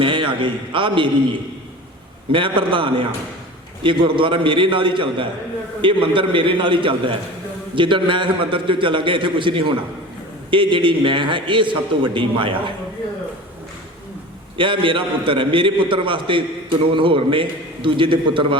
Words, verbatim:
ਮੈਂ ਆ ਗਈ, ਆ ਮੇਰੀ, ਮੈਂ ਪ੍ਰਧਾਨ ਆ, ਇਹ ਗੁਰਦੁਆਰਾ ਮੇਰੇ ਨਾਲ ਹੀ ਚੱਲਦਾ ਹੈ, ਇਹ ਮੰਦਰ ਮੇਰੇ ਨਾਲ ਹੀ ਚੱਲਦਾ ਹੈ। ਜਿੱਦਣ ਮੈਂ ਇਸ ਮੰਦਰ 'ਚੋਂ ਚਲਾ ਗਿਆ ਇੱਥੇ ਕੁਛ ਨਹੀਂ ਹੋਣਾ। ਇਹ ਜਿਹੜੀ ਮੈਂ ਹੈ ਇਹ ਸਭ ਤੋਂ ਵੱਡੀ ਮਾਇਆ ਹੈ। ਇਹ ਮੇਰਾ ਪੁੱਤਰ ਹੈ, ਮੇਰੇ ਪੁੱਤਰ ਵਾਸਤੇ ਕਾਨੂੰਨ ਹੋਰ ਨੇ, ਦੂਜੇ ਦੇ ਪੁੱਤਰ ਵਾਸਤੇ